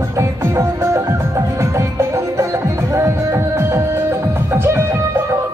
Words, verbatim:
(no speech)